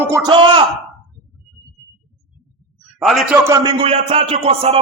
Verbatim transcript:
kutoa. Alitoka mbingu ya tatu kwa sababu